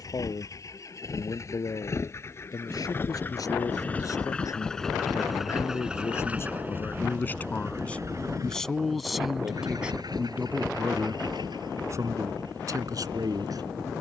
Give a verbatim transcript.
hull and went below, and the ship was controlled for destruction by the innumerable bosoms of our English tars, whose souls seemed to redouble ardour from the tempest's rage.